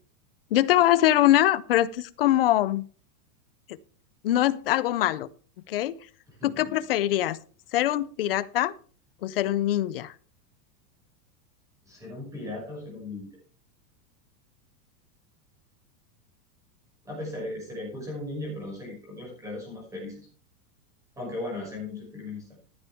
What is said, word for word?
Yo te voy a hacer una, pero esto es como, eh, no es algo malo, ¿ok? ¿Tú qué preferirías? ¿Ser un pirata o ser un ninja? ¿Ser un pirata o ser un ninja? A pesar, sería cool ser un ninja, pero no sé, creo que los piratas son más felices. Aunque bueno, hacen muchos crímenes también.